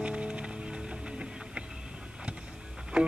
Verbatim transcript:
(no speech)